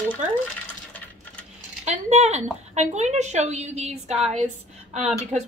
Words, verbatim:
over. And then I'm going to show you these guys uh, because